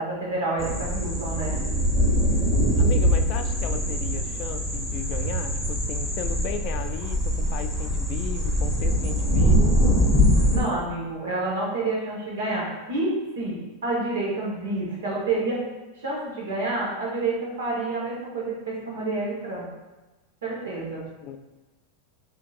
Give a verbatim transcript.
A federal é essa função dessa. Amiga, mas você acha que ela teria chance de ganhar? Tipo assim, sendo bem realista com o país que a gente vive, com o contexto que a gente vive? Não, amigo, ela não teria chance de ganhar. E se a direita diz que ela teria chance de ganhar, a direita faria a mesma coisa que fez com a Marielle Franco. Certeza.